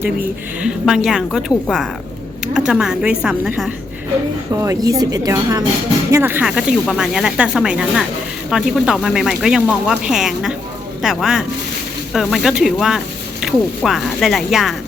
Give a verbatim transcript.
วีบางอย่างก็ถูกกว่าอาจมานด้วยซ้ำนะคะก็ยี่สิบเอ็ดดอลลาร์เนี่ยราคาก็จะอยู่ประมาณนี้แหละแต่สมัยนั้นอะตอนที่คุณต่อมาใหม่ๆก็ยังมองว่าแพงนะแต่ว่าเออมันก็ถือว่าถูกกว่าหลายๆอย่าง